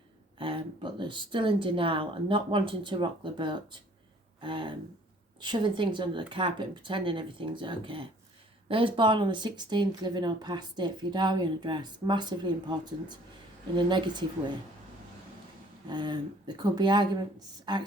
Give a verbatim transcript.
um, but they're still in denial and not wanting to rock the boat, um, shoving things under the carpet and pretending everything's okay. Those born on the sixteenth, living or past, date for your diary and address, massively important in a negative way. Um, there could be arguments,